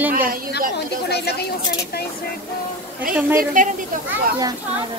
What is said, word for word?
Naku, hindi ko na ilagay yung sanitizer ko. Ito, ay, mayroon. Meron dito. Yeah, meron.